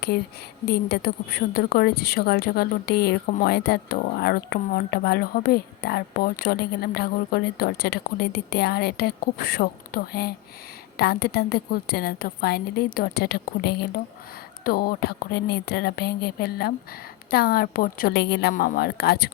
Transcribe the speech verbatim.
আজকের দিনটা তো খুব সুন্দর করেছে, সকাল সকাল উঠে এরকম ওয়েদার, তো আর একটু মনটা ভালো হবে। তারপর চলে গেলাম ঠাকুর করে দরজাটা খুলে দিতে, আর এটা খুব শক্ত, হ্যাঁ টানতে টানতে খুলছে না, তো ফাইনালি দরজাটা খুলে গেল। তো ঠাকুরের নিদ্রাটা ভেঙে ফেললাম, তারপর চলে গেলাম আমার কাজ